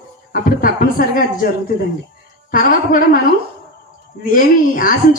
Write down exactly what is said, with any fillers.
అప్పుడు తప్పనిసరిగా అది జరుగుతుందండి. తర్వాత కూడా మనం ఏమి ఆశించ